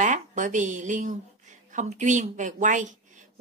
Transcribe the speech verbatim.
quá, bởi vì Liên không chuyên về quay.